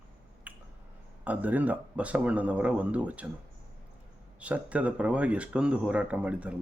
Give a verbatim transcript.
ಆದ್ದರಿಂದ ಬಸವಣ್ಣನವರ ಒಂದು ವಚನ, ಸತ್ಯದ ಪರವಾಗಿ ಎಷ್ಟೊಂದು ಹೋರಾಟ ಮಾಡಿದ್ದಾರಲ್ಲ